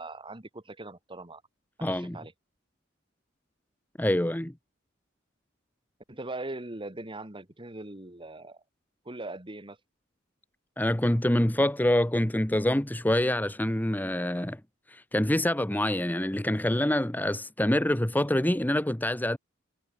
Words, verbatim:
عندي كتلة كده محترمة أعزمك آه. عليها. أيوه، أيوه. أنت بقى إيه الدنيا عندك بتنزل كل قد إيه مثلًا؟ أنا كنت من فترة كنت انتظمت شوية علشان آه، كان في سبب معين، يعني اللي كان خلاني أستمر في الفترة دي إن أنا كنت عايز